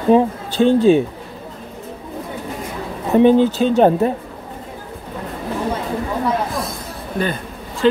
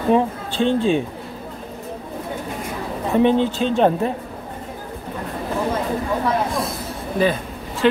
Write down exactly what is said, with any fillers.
어? 체인지 화면이 체인지 안 돼? 네.